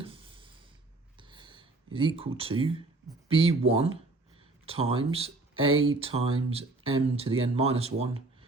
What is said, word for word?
is equal to B one times A times M to the n minus one